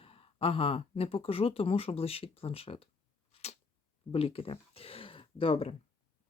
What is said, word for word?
Ага, не покажу, тому що блищить планшет. Блікає. Добре.